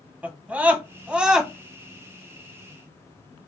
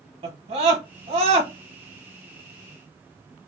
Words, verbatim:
Ah! Ah!